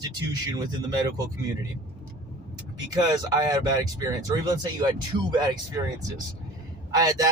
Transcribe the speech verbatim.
institution within the medical community because I had a bad experience, or even let's say you had two bad experiences. I had that